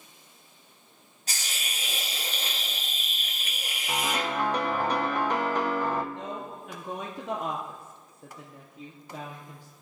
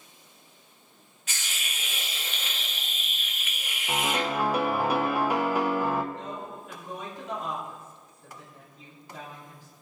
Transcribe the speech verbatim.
No, I'm going to the office, said the nephew, bowing himself.